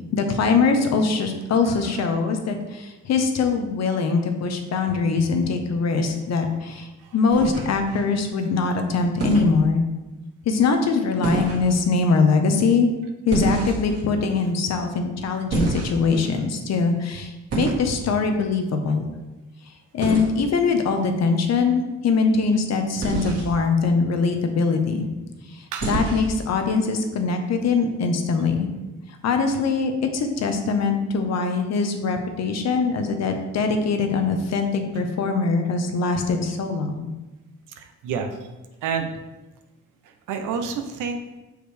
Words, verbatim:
The climbers also also shows that he's still willing to push boundaries and take risks that most actors would not attempt anymore. He's not just relying on his name or legacy, he's actively putting himself in challenging situations to make the story believable. And even with all the tension, he maintains that sense of warmth and relatability. That makes audiences connect with him instantly. Honestly, it's a testament to why his reputation as a de- dedicated and authentic performer has lasted so long. Yeah. And I also think